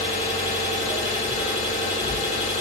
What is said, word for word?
(no speech)